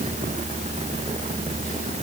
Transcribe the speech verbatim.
(no speech)